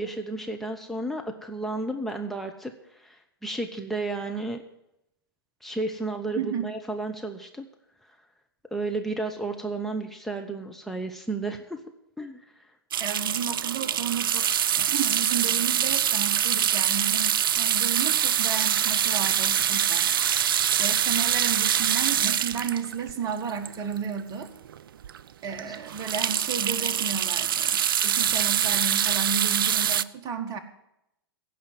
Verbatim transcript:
Yaşadığım şeyden sonra akıllandım ben de artık. Bir şekilde yani şey Hı sınavları hı. bulmaya falan çalıştım. Öyle biraz ortalamam yükseldi onun sayesinde. Eee, bizim okulda o konuda çok bizim bölümümüzde hep şanslıydık yani. Bizim hani bölümün çok dayanışması vardı o sınıfta. Ve seneler öncesinden nesilden nesile sınavlar aktarılıyordu. Eee, böyle hani şey gözetmiyorlardı. İki senotlarını falan birinci yoktu tam tersi.